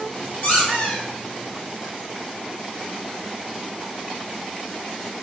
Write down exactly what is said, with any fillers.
(no speech)